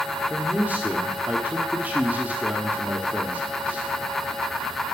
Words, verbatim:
From Houston, I took the choosers down to my friend's house.